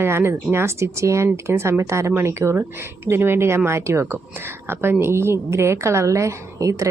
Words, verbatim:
ഞാനിത് ഞാൻ സ്റ്റിച്ച് ചെയ്യാനിരിക്കുന്ന സമയത്ത് അരമണിക്കൂർ ഇതിനു വേണ്ടി ഞാൻ മാറ്റി വെക്കും. അപ്പം ഈ ഗ്രേ കളറിലെ ഈ